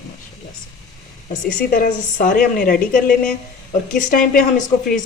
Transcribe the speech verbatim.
माशाल्लाह से। बस इसी तरह से सारे हमने रेडी कर लेने हैं। और किस टाइम पे हम इसको फ्रीज